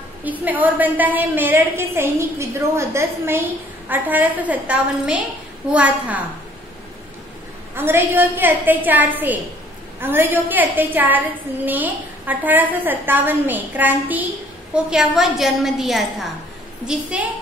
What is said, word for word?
इसमें और बनता है मेरठ के सैनिक विद्रोह दस मई अठारह सौ सत्तावन में हुआ था। अंग्रेजों के अत्याचार से अंग्रेजों के अत्याचार ने अठारह सौ सत्तावन में क्रांति को क्या हुआ, जन्म दिया था, जिससे